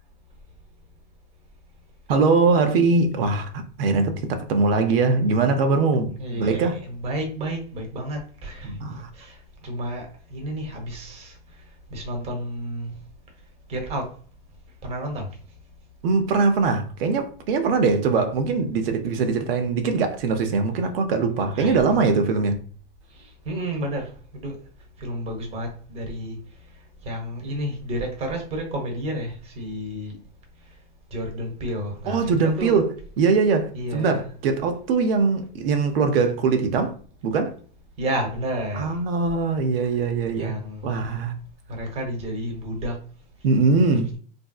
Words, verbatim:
Halo Harvey, wah akhirnya kita ketemu lagi ya. Gimana kabarmu? Baik kah? Iya, baik, baik, baik banget. Ah, Cuma ini nih habis habis nonton Get Out. Pernah nonton? hmm, pernah pernah. Kayaknya kayaknya pernah deh. Coba mungkin dicerit, bisa diceritain dikit gak sinopsisnya? Mungkin aku agak lupa. Kayaknya udah lama ya tuh filmnya. Hmm, bener. Itu film bagus banget dari yang ini direktornya sebenarnya komedian ya, si Jordan Peele. Oh, Nah, kita Jordan tuh Peele. Iya iya iya. Sebentar. iya, Get Out tuh yang yang keluarga kulit hitam, bukan? ya bener. Ah, iya iya iya iya. Yang Wah. mereka dijadiin budak. Mm-mm.